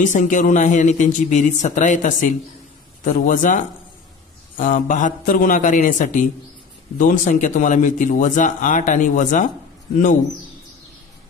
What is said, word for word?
संख्या ऋण आहे आणि त्यांची बेरीज सतरा येत असेल तर वजा बहात्तर गुणाकार येण्यासाठी दोन संख्या तुम्हाला मिळतील, वजा आठ आणि वजा नऊ.